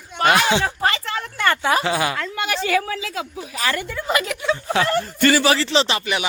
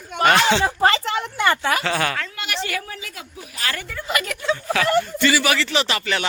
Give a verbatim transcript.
पाय चालत नाही आता. आणि मग अशी हे म्हणले का अरे तिने बघितलं तिने बघितलं होतं आपल्याला.